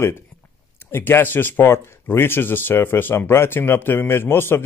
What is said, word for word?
it. A gaseous part reaches the surface. I'm brightening up the image. Most of